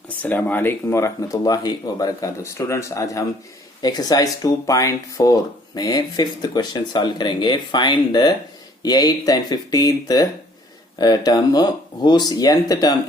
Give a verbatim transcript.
अस्सलाम वालेकुम वरहमतुल्लाहि वबरकातुहू। स्टूडेंट्स, आज हम एक्सरसाइज टू पॉइंट फोर में फिफ्थ क्वेश्चन सॉल्व करेंगे। Find the eighth and fifteenth term whose nth term